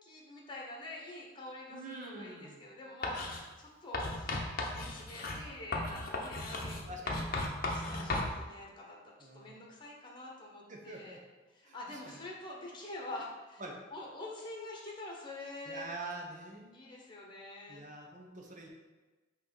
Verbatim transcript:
キみたいなね、いい香りうのするのがいいんですーん。けど、でも、まあ、ちょっと、あれですね、手入れね、毎確かに。日楽しむね、とかだったらちょっとめんどくさいかなと思って。あ、でも確かに。それとできれば、はい。お温泉が引けたらそいれ、や、ね。いいですよね。いや、ほんとそれ